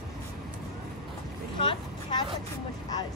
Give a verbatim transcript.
Cats have too much ice.